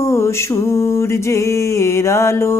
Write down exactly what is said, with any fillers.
সূর্যের আলো